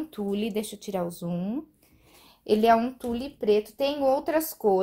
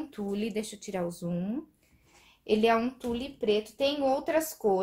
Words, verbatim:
Tule, deixa eu tirar o zoom. Ele é um tule preto, tem outras cores.